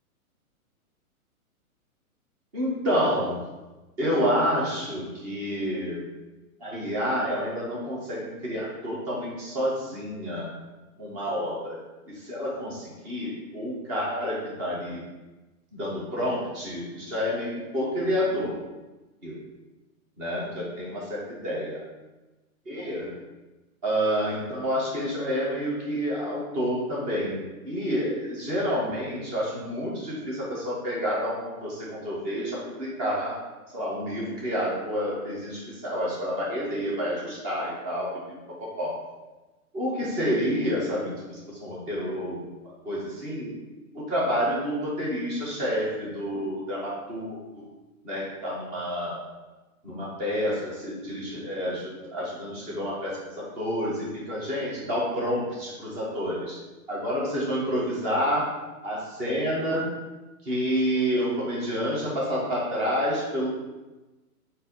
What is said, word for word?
Então, eu acho que a I A ela ainda não consegue criar totalmente sozinha uma obra. E se ela conseguir, o cara que está ali dando prompt já é meio que co-criador, aquilo, né? Já tem uma certa ideia. E, ah, então eu acho que ele já é meio que autor também. E geralmente eu acho muito difícil a pessoa pegar, dar um Ctrl C, Ctrl V e já publicar, sei lá, um livro criado por inteligência artificial. Acho que ela vai reler, vai ajustar e tal, pipipopopó. O que seria, sabe, tipo, se fosse um roteiro, uma coisa assim, o trabalho do roteirista-chefe, do dramaturgo, né, que está numa, numa peça, se dirige, é, aju- ajudando a escrever uma peça com os atores e fica, gente, dá o prompt para os atores. Agora vocês vão improvisar a cena que o comediante é passado para trás pelo